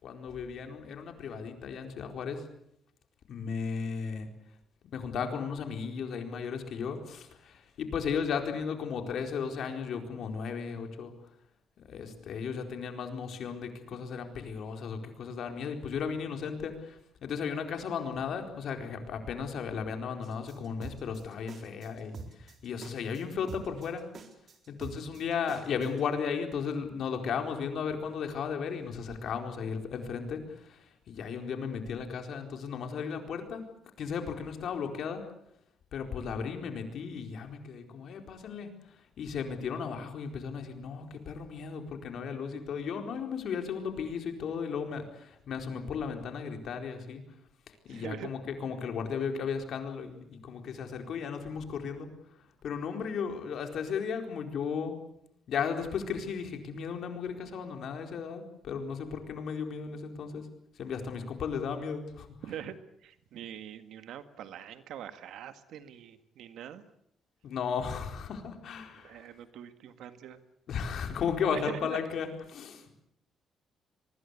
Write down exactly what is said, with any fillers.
cuando vivía en un, era una privadita allá en Ciudad Juárez, me, me juntaba con unos amiguillos ahí mayores que yo, y pues ellos ya teniendo como trece, doce años, yo como nueve, ocho, este, ellos ya tenían más noción de qué cosas eran peligrosas o qué cosas daban miedo, y pues yo era bien inocente. Entonces había una casa abandonada, o sea, que apenas la habían abandonado hace como un mes, pero estaba bien fea, y, y o sea, se veía bien feota por fuera. Entonces un día, y había un guardia ahí, entonces nos lo quedábamos viendo a ver cuándo dejaba de ver, y nos acercábamos ahí enfrente, y ya y un día me metí en la casa, entonces nomás abrí la puerta, quién sabe por qué no estaba bloqueada, pero pues la abrí, me metí, y ya me quedé como, eh, pásenle, y se metieron abajo, y empezaron a decir, no, qué perro miedo, porque no había luz y todo, y yo, no, yo me subí al segundo piso y todo, y luego me, me asomé por la ventana a gritar y así, y ya como que, como que el guardia vio que había escándalo, y, y como que se acercó, y ya nos fuimos corriendo. Pero no, hombre, yo hasta ese día, como yo ya después crecí y dije, qué miedo una mugre casa abandonada a esa edad, pero no sé por qué no me dio miedo en ese entonces. Si hasta a mis compas les daba miedo. ni, ni una palanca bajaste, ni, ni nada. No. eh, no tuviste infancia. ¿Cómo que bajar palanca?